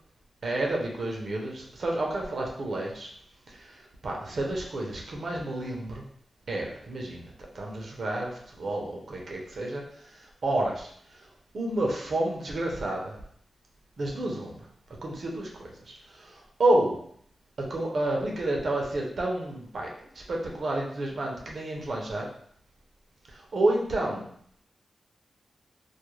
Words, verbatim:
Era, vi com as miúdas. Sabes, há bocado falaste do LES. Pá, se é das coisas que eu mais me lembro era, imagina, tá- estávamos a jogar futebol ou o que quer que seja, horas, uma fome desgraçada. Das duas, uma. Acontecia duas coisas. Ou a, co- a brincadeira estava a ser tão, pai, espetacular e entusiasmante que nem íamos lanchar, ou então